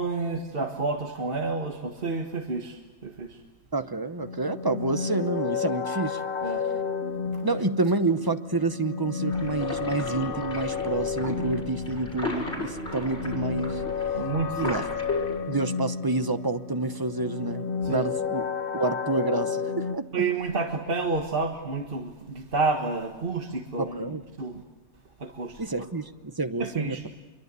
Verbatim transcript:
tirar fotos com elas, foi, foi fixe, foi fixe. Ok, ok, pá, boa cena, isso é muito fixe. Não, e também o facto de ser assim um concerto mais, mais íntimo, mais próximo entre o artista e o público, isso torna tudo mais... Muito fixe. Deu espaço para ir ao palco também fazeres, né? Dar o, o ar de tua graça. Foi muito à capela, sabes? Muito guitarra, acústico, okay. Estilo acústico. Isso é fixe, isso é boa. É fixe.